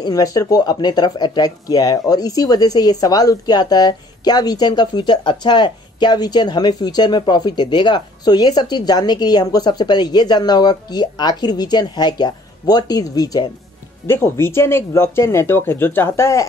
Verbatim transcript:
Investor को अपने तरफ अट्रैक्ट किया है। और इसी वजह से ये सवाल उठ के आता है, क्या वी चेन का फ्यूचर अच्छा है, क्या वी चेन हमें फ्यूचर में प्रॉफिट देगा। सो ये सब चीज जानने के लिए हमको सबसे पहले ये जानना होगा कि आखिर वी चेन है क्या, व्हाट इज वी चेन। देखो, वी चेन एक ब्लॉकचेन नेटवर्क है जो चाहता है